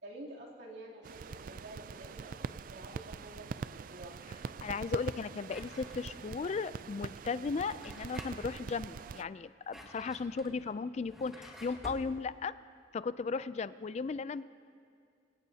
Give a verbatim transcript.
طب أنتِ أصلًا يعني عشان تتجوزي على كده إيه أكتر صعوبة حاجة في الموضوع؟ أنا عايزة أقول لِك أنا كان بقى لي ست شهور ملتزمة إن أنا مثلًا باروح الgym يعني بصراحة عشان شغلي فممكن يكون يوم آه ويوم لأ، فكنت باروح الgym واليوم اللي أنا